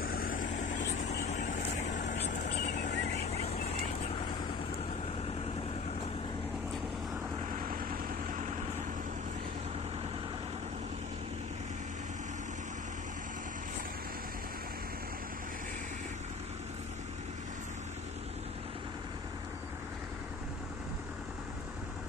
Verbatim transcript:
(no speech)